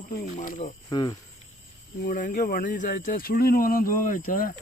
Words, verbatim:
ಹಿಂಗೆ ಮಾಡ್ದವು. ನೋಡಿ ಹಂಗೆ ಒಣಗಿದೈತೆ, ಸುಳಿನೂ ಒಂದೊಂದು ಹೋಗೈತೆ.